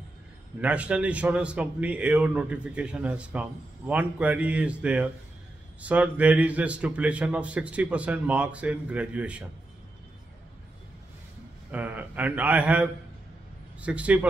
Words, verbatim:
National Insurance Company A O notification has come. One query is there. Sir, there is a stipulation of sixty percent marks in graduation. Uh, and I have sixty percent